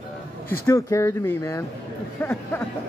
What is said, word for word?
She's still carried to me, man.